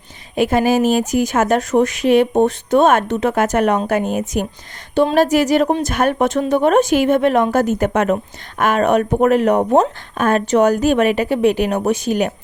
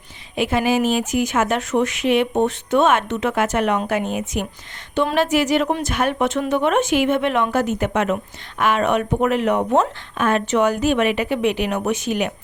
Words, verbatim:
এখানে নিয়েছি সাদা সর্ষে, পোস্ত আর দুটো কাঁচা লঙ্কা নিয়েছি। তোমরা যে যেরকম ঝাল পছন্দ করো সেইভাবে লঙ্কা দিতে পারো। আর অল্প করে লবণ আর জল দিয়ে এবার এটাকে বেটে নেবো শিলে।